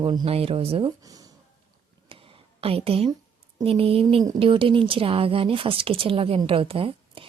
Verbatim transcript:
అనుకుంటున్నా ఈరోజు అయితే నేను ఈవినింగ్ డ్యూటీ నుంచి రాగానే ఫస్ట్ కిచెన్లోకి ఎంటర్ అవుతా.